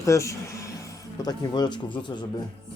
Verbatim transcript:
Też po takim woreczku wrzucę, żeby